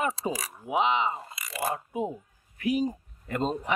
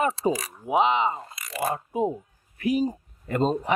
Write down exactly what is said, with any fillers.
auto wow auto pink এবং